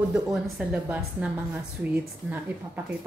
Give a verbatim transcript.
doon sa labas na mga sweets na ipapakita